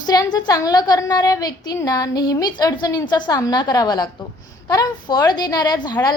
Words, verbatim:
दुसऱ्यांचं चांगलं करणाऱ्या व्यक्तींना नेहमीच अडचणींचा सामना करावा लागतो, कारण फळ देणाऱ्या झाडाला